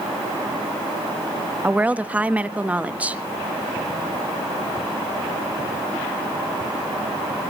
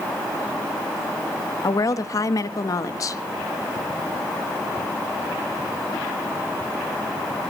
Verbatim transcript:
A world of high medical knowledge.